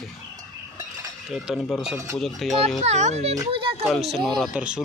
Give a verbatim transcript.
तो तनी पर सब पूजा की तैयारी होती है। ये कल से नवरात्र शुरू